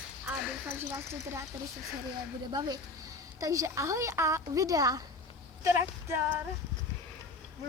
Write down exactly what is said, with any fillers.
A doufám, že vás to teda tady se série bude bavit. Takže ahoj a u videa. Traktor.